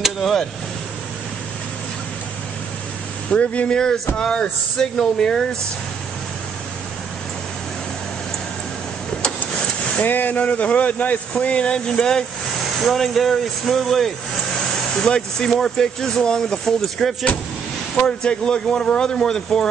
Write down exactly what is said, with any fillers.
under the hood. Rear view mirrors are signal mirrors. And under the hood, nice clean engine bay, running very smoothly. If you'd like to see more pictures along with the full description, or to take a look at one of our other more than four hundred